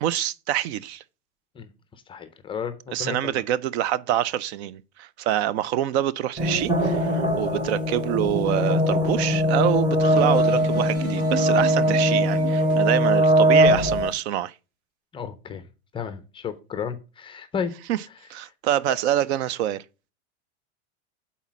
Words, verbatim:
مستحيل. إمم، مستحيل آه، ربنا السنان يسهّل. بتتجدد لحد عشر سنين، فمخروم ده بتروح تحشيه وبتركّب له آه، طربوش أو بتخلعه وتركّب واحد جديد، بس الأحسن تحشيه يعني، أنا دايمًا الطبيعي أحسن من الصناعي. أوكي، تمام، شكرًا. طيب طيب هاسألك أنا سؤال.